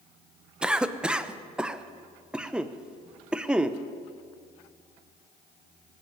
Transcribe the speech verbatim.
Hmm.